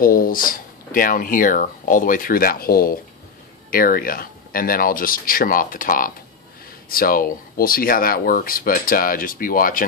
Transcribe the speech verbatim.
holes down here all the way through that whole area, and then I'll just trim off the top. So we'll see how that works, but uh, just be watching.